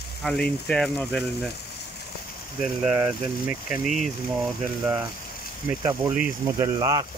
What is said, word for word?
all'interno del, del, del meccanismo, del metabolismo dell'acqua.